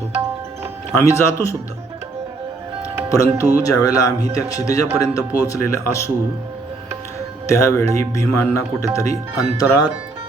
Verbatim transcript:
आम्ही जातो सुद्धा, परंतु ज्यावेळेला आम्ही त्या क्षितिजापर्यंत पोहोचलेले असू त्यावेळी भीमांना कुठेतरी अंतराळात